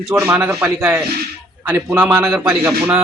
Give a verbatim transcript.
चिंचवड महानगरपालिका आहे आणि पुणे महानगरपालिका पुणे